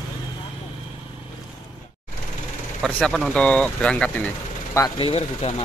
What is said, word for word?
Persiapan untuk berangkat ini, Pak Driver sudah